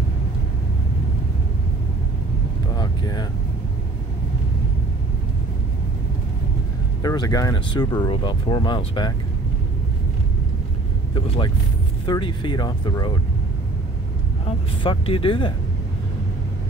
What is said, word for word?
Fuck yeah. There was a guy in a Subaru about four miles back that was like thirty feet off the road. How the fuck do you do that?